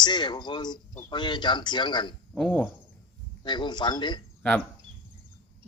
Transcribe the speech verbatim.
เซ่ผมผมพยายามเถียงกันโอ้ในความฝันดิครับ